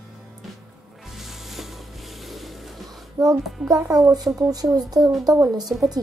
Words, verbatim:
Ну, гора, в общем, получилась довольно симпатичная.